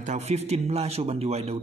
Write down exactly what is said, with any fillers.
tao fifteen mulai so ban divide đầu